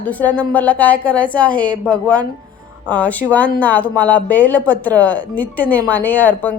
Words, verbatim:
दुसऱ्या नंबरला काय करायचं आहे, भगवान शिवांना तुम्हाला बेलपत्र नित्यनेमाने अर्पण